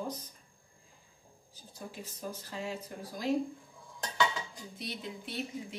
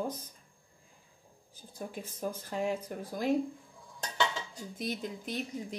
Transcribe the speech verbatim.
الصوص. شفتوا كيف الصوص خياته زوين، لذيذ لذيذ لذيذ.